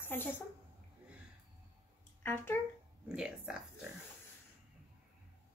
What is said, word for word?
Can I try some? After? Yes, after.